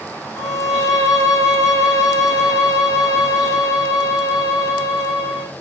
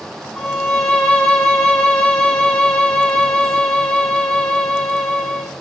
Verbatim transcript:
(no speech)